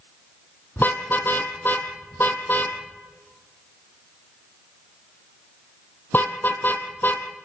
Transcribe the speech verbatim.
(no speech)